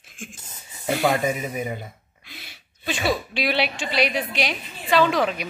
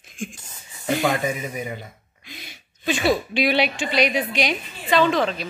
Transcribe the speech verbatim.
പാട്ടാരിയുടെ പേരല്ല. Pushku, do you like to play this game? Sound or game?